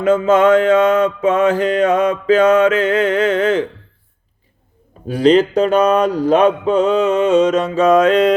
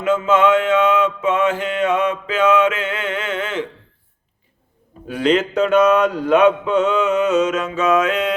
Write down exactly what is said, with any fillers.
ਮਾਇਆ ਪਾਹਿਆ ਪਿਆਰੇ, ਲੇਤੜਾ ਲੱਭ ਰੰਗਾਏ।